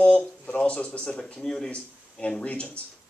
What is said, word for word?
but also specific communities and regions.